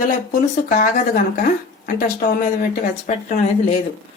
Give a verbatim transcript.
ఇలా పులుసు కాగదు గనక అంటే స్టవ్ మీద పెట్టి వెచ్చపెట్టడం అనేది లేదు.